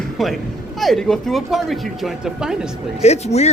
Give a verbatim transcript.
Like, I had to go through a barbecue joint to find this place. It's weird.